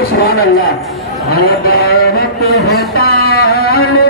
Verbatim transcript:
सुभान अल्लाह।